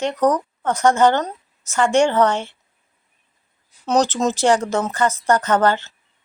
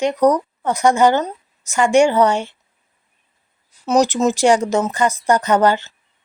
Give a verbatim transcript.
দেখতে খুব অসাধারণ স্বাদের হয়, মুচমুচে একদম খাস্তা খাবার।